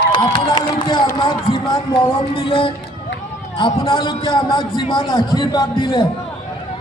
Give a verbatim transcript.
আপোনালোকে আমাক যিমান মৰম দিলে, আপোনালোকে আমাক যিমান আশীৰ্বাদ দিলে,